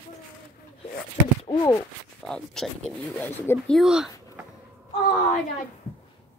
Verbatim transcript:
Here, I'll try to, whoa, I'll try to give you guys a good view. Oh, I died.